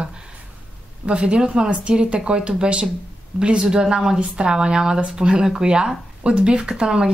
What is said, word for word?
В един от манастирите, който беше близо до една магистрала, няма да спомена коя, отбивката на магистрала